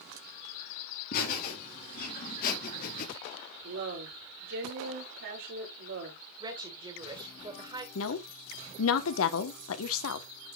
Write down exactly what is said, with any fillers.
Love. Genuine, passionate love. Wretched gibberish. Like a high... No, not the devil, but yourself.